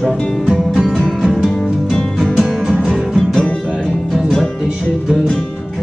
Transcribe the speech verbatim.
Nobody knows what they should do.